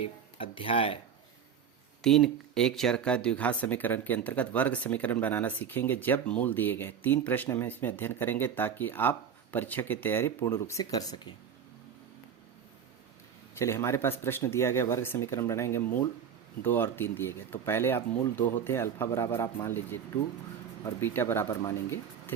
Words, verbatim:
अध्याय तीन एक चर का द्विघात समीकरण के अंतर्गत वर्ग समीकरण बनाना सीखेंगे जब मूल दिए गए। तीन प्रश्न हम इसमें अध्ययन करेंगे ताकि आप परीक्षा की तैयारी पूर्ण रूप से कर सकें। चलिए, हमारे पास प्रश्न दिया गया, वर्ग समीकरण बनाएंगे, मूल दो और तीन दिए गए। तो पहले आप मूल दो होते हैं, अल्फा बराबर आप मान लीजिए टू और बीटा बराबर मानेंगे थ्री।